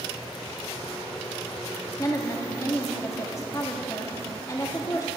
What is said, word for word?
None of them, any of the subjects, probably, and I could do it.